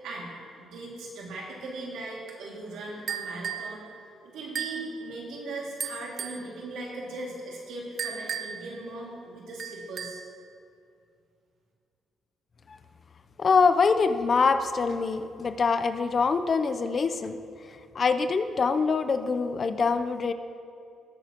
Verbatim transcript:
and breathes dramatically like uh, you run a marathon. It will be making us heart you know beating like a just escaped from an Indian mom with the slippers. Uh, why did maps tell me? But uh, every wrong turn is a lesson. I didn't download a guru, I downloaded